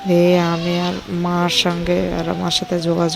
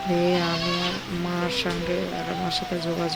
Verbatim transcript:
এই আমি আর মার সঙ্গে আর আমার সাথে যোগাযোগ